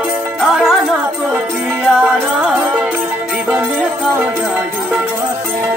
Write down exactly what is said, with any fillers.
नरानको प्रिया र जीवन काउडा